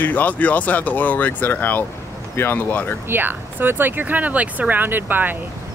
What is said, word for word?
You also have the oil rigs that are out beyond the water. Yeah, so it's like you're kind of like surrounded by